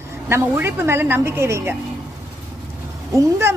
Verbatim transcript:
நம்ம உழைப்பு மேல நம்பிக்கை வைங்க. உங்க